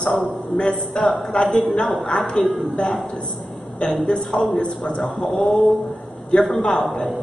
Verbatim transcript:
So messed up because I didn't know. I came from Baptist, and this holiness was a whole different ballgame.